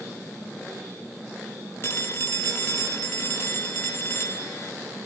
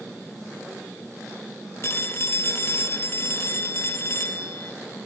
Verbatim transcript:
(no speech)